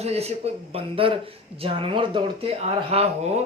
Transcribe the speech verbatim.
जैसे कोई बंदर जानवर दौड़ते आ रहा हो।